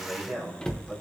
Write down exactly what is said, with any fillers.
lay down. But